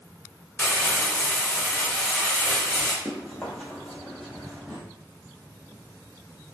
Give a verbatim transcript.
(no speech)